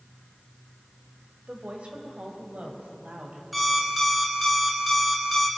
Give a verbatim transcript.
The voice from the hall below was loud and annoying.